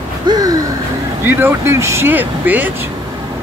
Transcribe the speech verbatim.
You don't do shit, bitch.